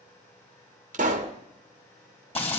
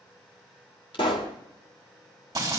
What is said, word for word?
(no speech)